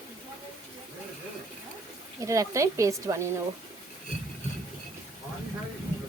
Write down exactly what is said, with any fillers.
এটার একটাই পেস্ট বানিয়ে নেব।